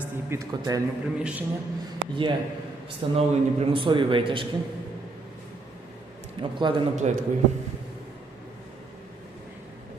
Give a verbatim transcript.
під котельню приміщення. Є встановлені примусові витяжки, обкладено плиткою.